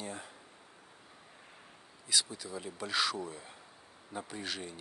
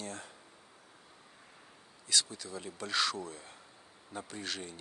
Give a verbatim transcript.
испытывали большое напряжение.